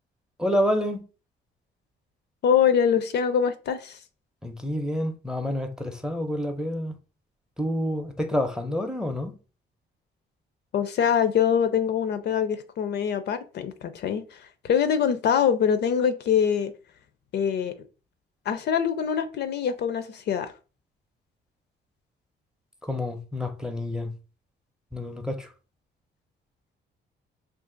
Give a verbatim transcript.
Hola, Vale. Hola Luciano, ¿cómo estás? Aquí bien, más o menos estresado por la pega. ¿Tú estás trabajando ahora o no? O sea, yo tengo una pega que es como media part-time, ¿cachai? Creo que te he contado, pero tengo que eh, hacer algo con unas planillas para una sociedad. Como unas planillas. No, no cacho.